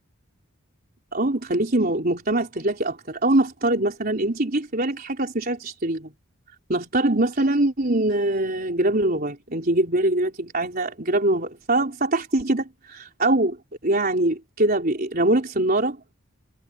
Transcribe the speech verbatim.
آه، بتخلّيكِ م مجتمع استهلاكي أكتر، أو نفترض مثلًا أنتِ جه في بالِك حاجة بس مش عايزة تشتريها، نفترض مثلًا جراب للموبايل، أنتِ جه في بالِك دلوقتي عايزة جراب للموبايل، ففتحتِ كده أو يعني كده ب رموا لِك صنارة